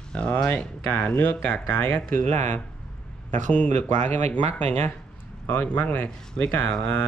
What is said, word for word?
Đấy, cả nước cả cái các thứ là là không được quá cái vạch mắc này nhá. Đó, vạch mắc này với cả à,